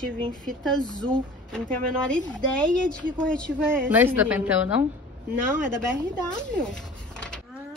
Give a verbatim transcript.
em fita azul. Eu não tenho a menor ideia de que corretivo é esse. Não é esse da Pentel, não? Não, é da B R W.